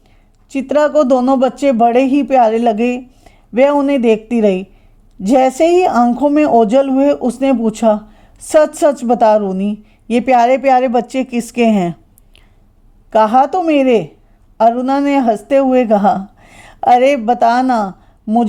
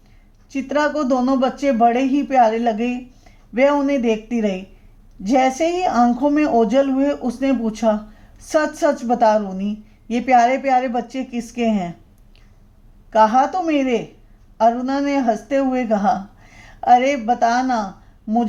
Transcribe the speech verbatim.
चित्रा को दोनों बच्चे बड़े ही प्यारे लगे। वह उन्हें देखती रही। जैसे ही आंखों में ओझल हुए उसने पूछा, सच सच बता रूनी, ये प्यारे प्यारे बच्चे किसके हैं? कहा तो मेरे, अरुणा ने हंसते हुए कहा। अरे बता ना, मुझे